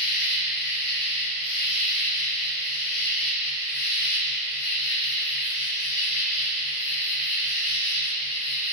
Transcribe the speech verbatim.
(no speech)